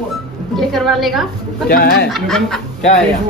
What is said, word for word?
क्या करवा लेगा? क्या है क्या है?